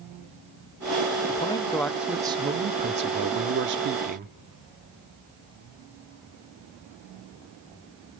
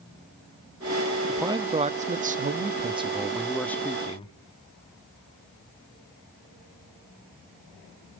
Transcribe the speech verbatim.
Find Blacksmith's hidden principle when you are speaking.